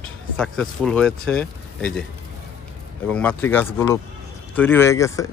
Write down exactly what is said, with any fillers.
Successful হয়েছে এই যে, এবং মাতৃ গাছগুলো তৈরি হয়ে গেছে।